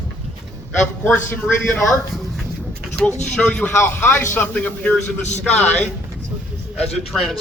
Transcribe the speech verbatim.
I have, of course, some meridian arc, which will show you how high something appears in the sky as it transits.